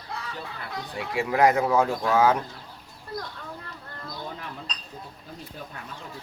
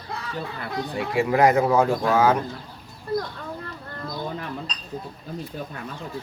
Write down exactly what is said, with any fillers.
ใส่เค็มไม่ได้ต้องรอดูก่อนรอน้ำมันมันมีเกลือผ่ามาเขาจะ